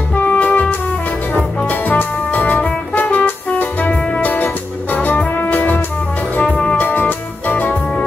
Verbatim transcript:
(no speech)